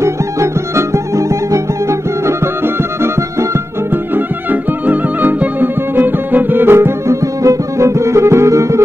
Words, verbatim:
(no speech)